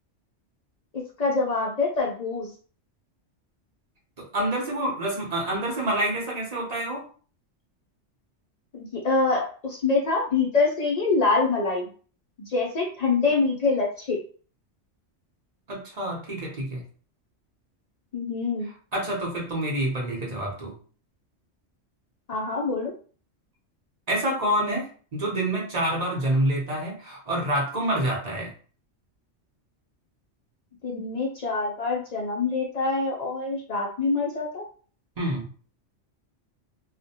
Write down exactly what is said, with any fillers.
इसका जवाब है तरबूज। तो अंदर से वो रस अंदर से मलाई जैसा कैसे होता है वो? ये, अ, उसमें था भीतर से ये लाल मलाई, जैसे ठंडे मीठे लच्छे। अच्छा ठीक है ठीक है। हम्म। अच्छा तो फिर तुम मेरी एक पहेली का जवाब दो। हाँ हाँ बोलो। ऐसा कौन है जो दिन में चार बार जन्म लेता है और रात को मर जाता है? दिन में चार बार जन्म लेता है और रात में मर जाता है। हम्म।